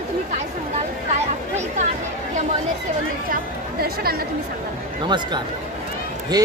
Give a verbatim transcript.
तुम्ही काय सांगाल, काय आख्यायिका आहे या मळनेर सेवन न्यूजच्या दर्शकांना तुम्ही सांगाल? नमस्कार.